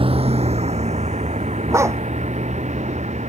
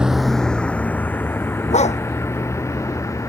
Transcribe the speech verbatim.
(no speech)